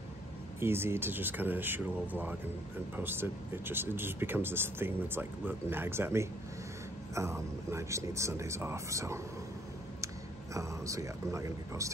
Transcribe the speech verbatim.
easy to just kind of shoot a little vlog and, and post it. It just it just becomes this thing that's like nags at me, um, and I just need Sundays off. So, uh, so yeah, I'm not gonna be posting.